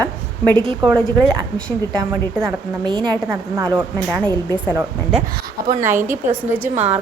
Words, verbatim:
Medical കോളേജുകളിൽ admission കിട്ടാൻ വേണ്ടിയിട്ട് നടത്തുന്ന മെയിനായിട്ട് നടത്തുന്ന അലോട്ട്മെൻറ്റാണ് എൽ ബി എസ് അലോട്ട്മെൻറ്റ്. അപ്പോൾ നയൻറ്റി പെർസെൻറ്റേജ് മാർക്ക്